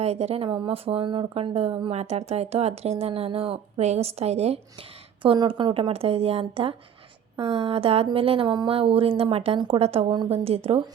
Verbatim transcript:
ಇದ್ದಾರೆ. ನಮ್ಮಮ್ಮ ಫೋನ್ ನೋಡ್ಕೊಂಡು ಮಾತಾಡ್ತಾ ಇತ್ತು, ಅದರಿಂದ ನಾನು ರೇಗಿಸ್ತಾ ಇದ್ದೆ, ಫೋನ್ ನೋಡ್ಕೊಂಡು ಊಟ ಮಾಡ್ತಾ ಇದೆಯಾ ಅಂತ. ಅದಾದಮೇಲೆ ನಮ್ಮಮ್ಮ ಊರಿಂದ ಮಟನ್ ಕೂಡ ತೊಗೊಂಡು ಬಂದಿದ್ದರು.